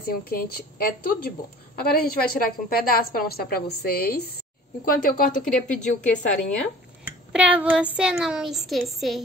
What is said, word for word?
Um quente é tudo de bom. Agora a gente vai tirar aqui um pedaço para mostrar para vocês. Enquanto eu corto, eu queria pedir o que, Sarinha? Pra você não esquecer